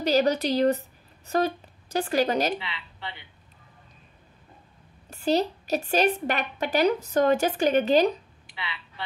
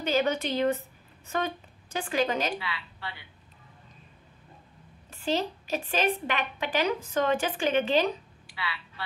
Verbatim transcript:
be able to use. So just click on it. Back button. See, it says back button, so just click again. Back button.